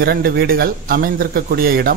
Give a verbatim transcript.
இரண்டு வீடுகள் அமைந்திருக்கக்கூடிய இடம்